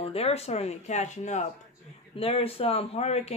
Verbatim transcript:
They're starting to catching up. There's some um, Hurricane